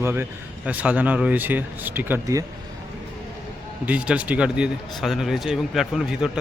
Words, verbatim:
ভাবে সাজানো রয়েছে স্টিকার দিয়ে, ডিজিটাল স্টিকার দিয়ে সাজানো রয়েছে এবং প্ল্যাটফর্মের ভিতরটা